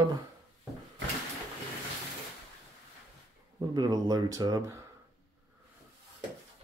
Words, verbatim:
A little bit of a low tub.